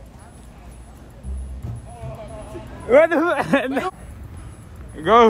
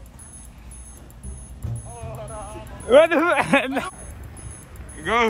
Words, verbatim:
Go.